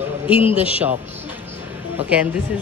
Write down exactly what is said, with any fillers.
in the shop. Okay, and this is